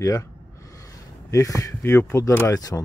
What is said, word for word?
yeah, if you put the lights on.